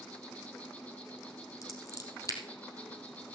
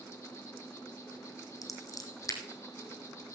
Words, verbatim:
(no speech)